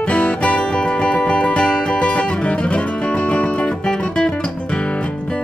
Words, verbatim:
(no speech)